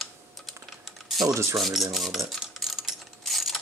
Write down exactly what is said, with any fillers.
I'll just run it in a little bit.